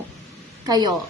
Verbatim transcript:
kayo